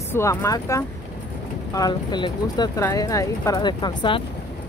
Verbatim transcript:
Su hamaca para los que les gusta traer ahí para descansar.